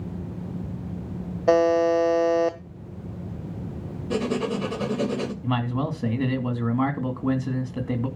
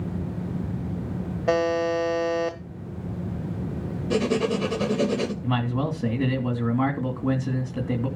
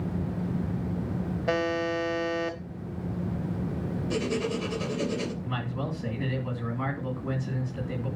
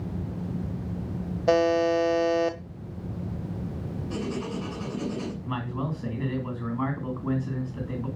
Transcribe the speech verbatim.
You might as well say that it was a remarkable coincidence that they both